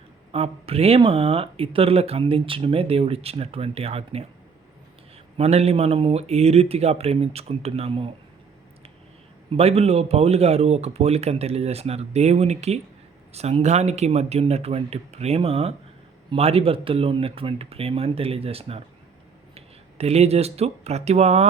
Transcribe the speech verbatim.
ఆ ప్రేమ ఇతరులకు అందించడమే దేవుడిచ్చినటువంటి ఆజ్ఞ. మనల్ని మనము ఏ రీతిగా ప్రేమించుకుంటున్నామో బైబిల్లో పౌలు గారు ఒక పోలికను తెలియజేస్తున్నారు. దేవునికి సంఘానికి మధ్య ఉన్నటువంటి ప్రేమ భార్య భర్తల్లో ఉన్నటువంటి ప్రేమ అని తెలియజేస్తున్నారు. తెలియజేస్తూ ప్రతివా